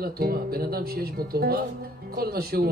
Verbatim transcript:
לתורה. בן אדם שיש בו תורה, כל מה שהוא